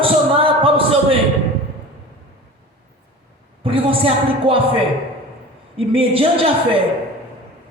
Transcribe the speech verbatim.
funcionar para o seu bem, porque você aplicou a fé, e mediante a fé,